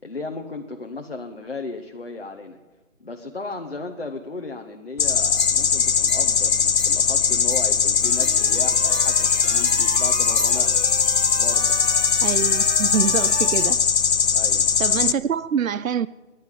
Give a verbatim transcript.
اللي هي ممكن تكون مثلا غالية شوية علينا. بس طبعا زي ما انت بتقول يعني ان هي ممكن تكون افضل، بالاخص ان هو هيكون في ناس سياح هيحسس ان انت طلعت بره مصر برضه. ايوه بالظبط كده. ايوه طب ما انت تروح في مكان